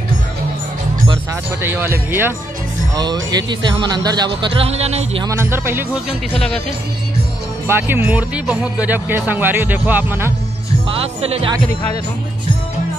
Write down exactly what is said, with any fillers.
प्रसाद बटैया वाले भैया। और एती से हम अंदर जाबो कतरा हम जाना है जी, हम अंदर पहले घुस गए तीसरे लगा थे। बाकी मूर्ति बहुत गजब के संगवारी, देखो आप मना पास से ले जाके दिखा देता हूँ।